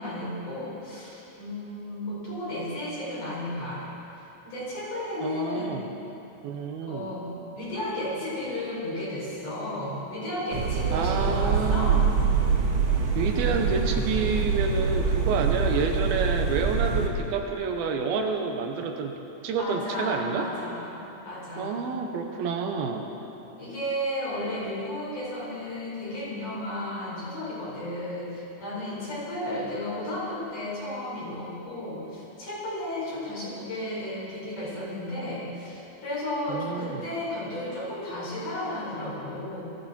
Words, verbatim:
뭐 음 보통은 에세이집을 많이 봐. 근데 최근에는 아. 음. 어 위대한 개츠비를 보게 됐어. 위대한 개츠비 혹시 아. 들어봤어? 위대한 개츠비면은 그거 아니야? 예전에 레오나르도 디카프리오가 영화로 만들었던 찍었던 책 맞아, 아닌가? 맞아, 맞아. 아 그렇구나. 이게 원래 미국에서는 되게 유명한 소설이거든. 나는 이 책을 내가 고등학교 때 처음 읽었고 최근에 좀 다시 보게 된 계기가 있었는데 그래서 좀 음. 그때 감정이 조금 다시 살아나더라고.